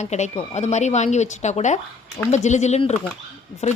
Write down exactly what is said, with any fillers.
கிடைக்கும். அது மாதிரி வாங்கி வச்சுட்டா கூட ரொம்ப ஜிலு ஜிலுன்னு இருக்கும்.